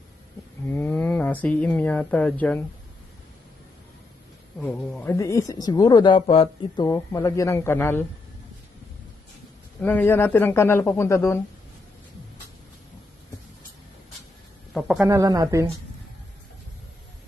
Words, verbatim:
Hmm, nasi im yata dyan. Oo. Ay, siguro dapat ito, malagyan ng kanal. Lagyan natin ang kanal papunta doon. Papakanalan natin.